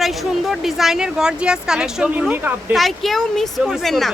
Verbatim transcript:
তাই সুন্দর ডিজাইনের গর্জিয়াস কালেকশনগুলো, তাই কেউ মিস করবেন না।